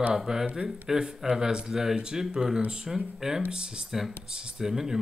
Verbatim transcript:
bərabərdir. F əvəzləyici bölünsün M sistem, sistemin ümumi.